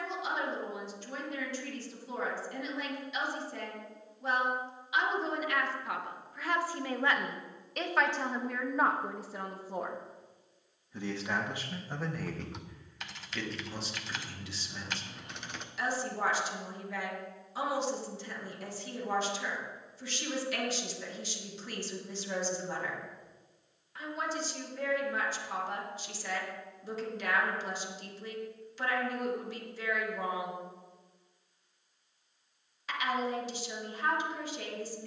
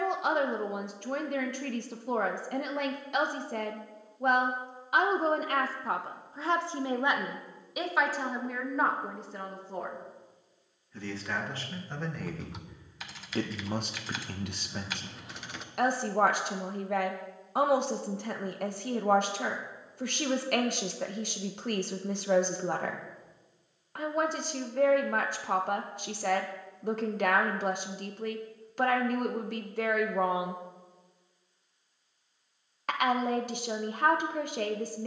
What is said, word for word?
Several other little ones joined their entreaties to Flora's, and at length Elsie said, "Well, I will go and ask papa. Perhaps he may let me, if I tell him we are not going to sit on the floor." For the establishment of a navy, it must be indispensable. Elsie watched him while he read, almost as intently as he had watched her, for she was anxious that he should be pleased with Miss Rose's letter. "I wanted to very much, papa," she said, looking down and blushing deeply, "but I knew it would be very wrong." "Adelaide to show me how to crochet this